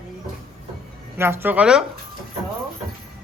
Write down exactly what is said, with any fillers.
નાસ્તો કર્યો?